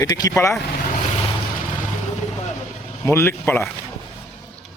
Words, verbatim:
এটা কি পাড়া? মল্লিক পাড়া।